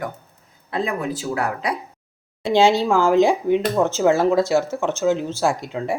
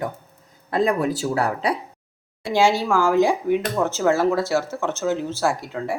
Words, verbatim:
കേട്ടോ. നല്ലപോലെ ചൂടാവട്ടെ. ഞാൻ ഈ മാവിൽ വീണ്ടും കുറച്ച് വെള്ളം കൂടെ ചേർത്ത് കുറച്ചുകൂടെ ലൂസാക്കിയിട്ടുണ്ട്.